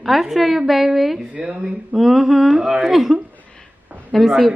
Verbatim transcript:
I'll show you, baby. You feel me? Mm-hmm. All right. Let me see.